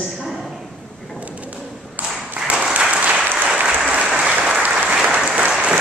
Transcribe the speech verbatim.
(no speech)